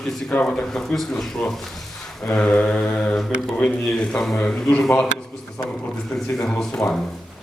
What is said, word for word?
Цікаво так написано, що е, ми повинні там дуже багато розписати саме про дистанційне голосування.